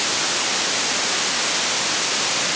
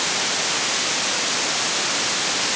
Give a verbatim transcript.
(no speech)